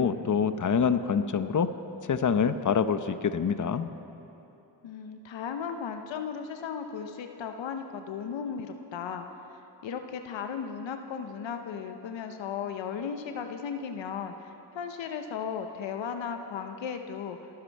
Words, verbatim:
또 다양한 관점으로 세상을 바라볼 수 있게 됩니다. 음, 다양한 관점으로 세상을 볼 수 있다고 하니까 너무 흥미롭다. 이렇게 다른 문화권 문학을 읽으면서 열린 시각이 생기면 현실에서 대화나 관계에도